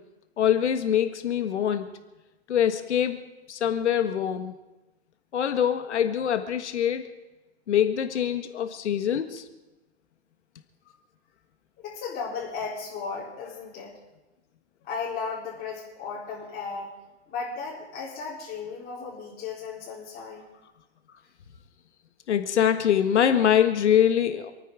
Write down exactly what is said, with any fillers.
always makes me want to escape somewhere warm. Although I do appreciate make the change of seasons. It's a double edged sword, isn't it? I love the crisp autumn air, but then I start dreaming of a beaches and sunshine. Exactly. My mind really